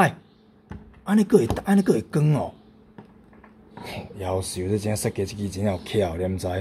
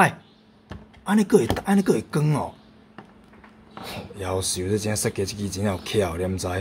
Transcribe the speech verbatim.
哎，安尼个会安尼个会光哦。夭寿，这真设计这支真有巧，你毋知？